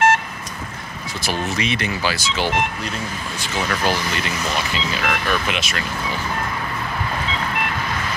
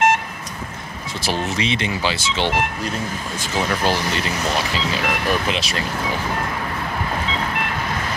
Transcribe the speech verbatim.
So it's a leading bicycle, leading bicycle interval and leading walking or, or pedestrian interval.